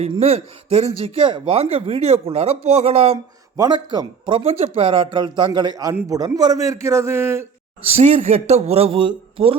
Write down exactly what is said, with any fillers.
அப்படின்னு தெரிஞ்சிக்க வாங்க வீடியோக்குள்ளார போகலாம். வணக்கம். பிரபஞ்ச பேராற்றல் தங்களை அன்புடன் வரவேற்கிறது. சீர்கெட்ட உறவு, பொருள்